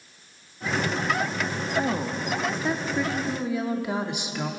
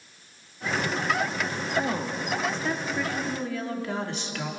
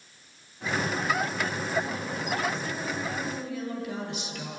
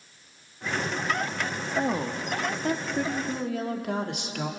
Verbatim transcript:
Oh, that pretty little yellow dot is Star.